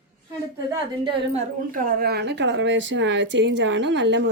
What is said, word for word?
അടുത്തത് അതിൻ്റെ ഒരു മെറൂൺ കളറാണ്, കളർ വേർഷൻ ചേഞ്ച് ആണ്, നല്ല